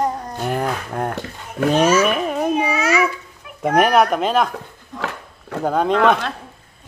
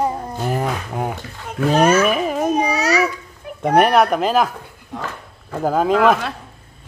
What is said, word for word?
nè nè tao mẹ nè tao mẹ nè tao nè miếng quá